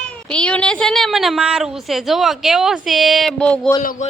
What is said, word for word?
પિયુને છે ને મને મારવું છે, જોવો કેવો છે, બહુ ગોલો ગોલો